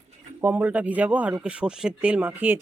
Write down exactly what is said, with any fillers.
কম্বলটা ভিজাবো আর ওকে সর্ষের তেল মাখিয়ে